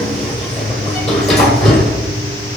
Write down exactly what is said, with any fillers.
(no speech)